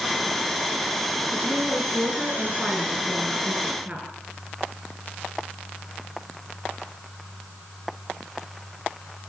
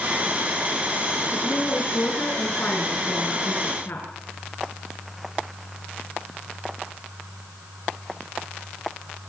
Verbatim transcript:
The blue was bolder and finer than the previous pass.